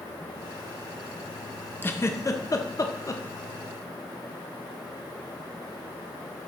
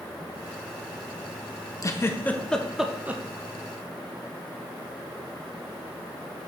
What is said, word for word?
(no speech)